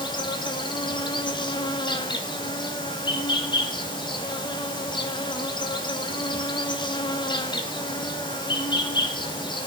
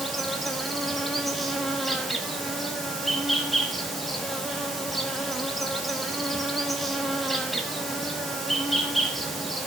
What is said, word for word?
(no speech)